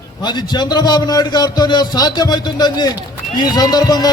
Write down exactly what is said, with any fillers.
అది చంద్రబాబు నాయుడు గారితోనే సాధ్యమవుతుందని ఈ సందర్భంగా